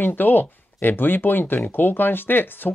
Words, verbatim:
ポイントを V ポイントに交換して、そ